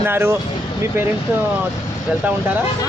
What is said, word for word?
మీ parents వెళ్తా ఉంటారా?